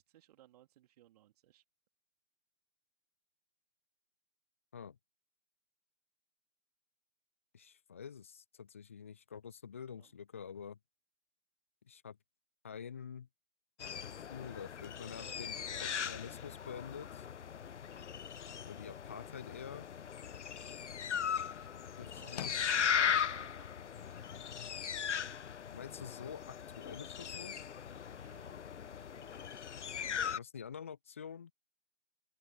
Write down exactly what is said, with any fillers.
neunzehnhundertachtzig oder neunzehnhundertvierundneunzig? Ah, ich weiß es tatsächlich nicht. Ich glaube, das ist eine Ja. Bildungslücke, aber ich habe kein Gefühl dafür. Ich meine, er hat den Kolonialismus beendet. Oder die Apartheid eher. Meinst du, so aktuell ist das noch? Was sind die anderen Optionen?